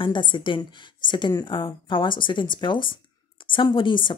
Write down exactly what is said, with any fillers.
under certain certain uh, powers or certain spells. Somebody is